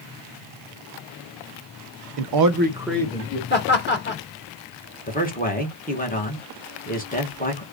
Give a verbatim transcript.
And Audrey Craven. The first way, he went on, is death by